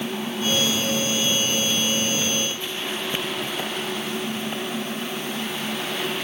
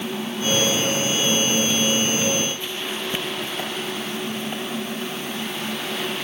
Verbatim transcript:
(no speech)